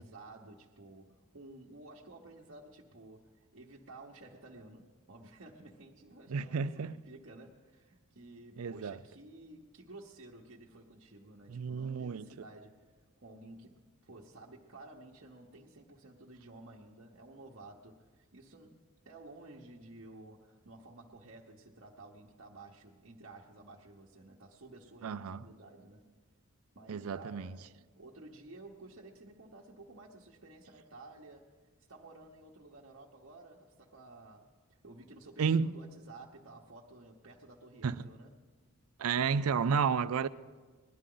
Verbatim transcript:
aprendizado, tipo, um, um, acho que um aprendizado, tipo, evitar um chefe italiano, obviamente, acho que é significa, né? Que, poxa, Exato. que, que grosseiro que ele foi contigo, né? Tipo, na Muito. universidade, com alguém que, pô, sabe claramente não tem cem por cento do idioma ainda, é um novato. Isso é longe de, eu, de uma forma correta de se tratar alguém que tá abaixo, entre aspas, abaixo de você, né? Tá sob a sua Aham. responsabilidade, né? Mas, cara, Exatamente. outro dia eu gostaria que você me contasse um pouco mais da sua experiência na Itália. Você está morando em outro lugar na Europa agora? Você tá com a... Eu vi que no seu perfil do Em- WhatsApp tá a foto perto da Torre Eiffel, né? É, então, não, agora.